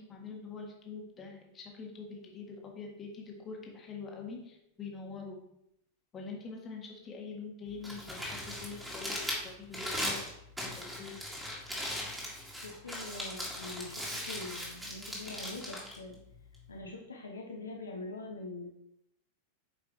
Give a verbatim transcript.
وعاملوا اللي هو الطوب ده، شكل الطوب الجديد الابيض بيدي ديكور كده حلو قوي وينوره. ولا انتي مثلا شفتي اي لون تاني زي حد يقولك كويس تختاري لون تاني بصي هو يعني بصي اللي انت بتقولي عليه، بس انا شفت حاجات اللي هي بيعملوها من